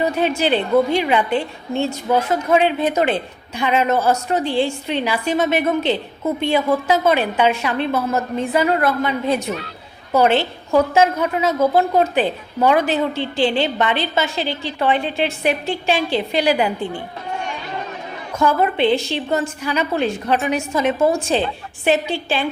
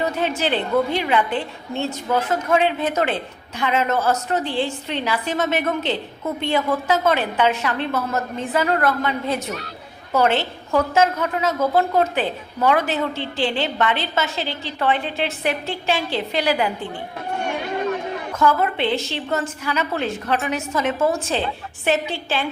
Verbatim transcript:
বিরোধের জেরে গভীর রাতে নিজ বসতঘরের ভেতরে ধারালো অস্ত্র দিয়ে স্ত্রী নাসিমা বেগমকে কুপিয়ে হত্যা করেন তার স্বামী মোহাম্মদ মিজানুর রহমান ভেজু। পরে হত্যার ঘটনা গোপন করতে মরদেহটি টেনে বাড়ির পাশের একটি টয়লেটের সেপটিক ট্যাঙ্কে ফেলে দেন তিনি। খবর পেয়ে শিবগঞ্জ থানা পুলিশ ঘটনাস্থলে পৌঁছে সেপটিক ট্যাঙ্ক